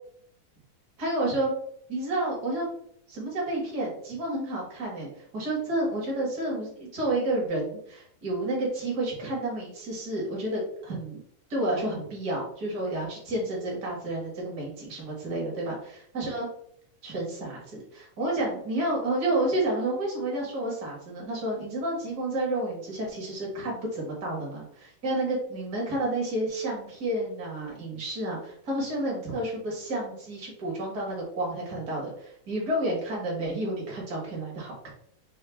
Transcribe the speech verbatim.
他跟我说，你知道，我说什么叫被骗？极光很好看诶。我说这，我觉得这作为一个人，有那个机会去看那么一次是，我觉得很对我来说很必要，就是说我要去见证这个大自然的这个美景什么之类的，对吧？他说纯傻子。我讲你要，我就我就讲说，为什么一定要说我傻子呢？他说，你知道极光在肉眼之下其实是看不怎么到的吗？因为那个你们看到那些相片啊、影视啊，他们是用那种特殊的相机去捕捉到那个光才看得到的。你肉眼看的没有你看照片来的好看。